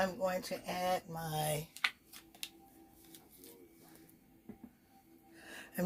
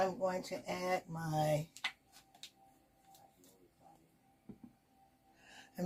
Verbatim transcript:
I'm going to add my